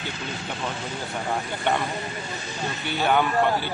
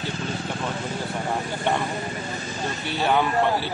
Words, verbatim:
police का बहुत बढ़िया सराहनीय काम है, क्योंकि आम पब्लिक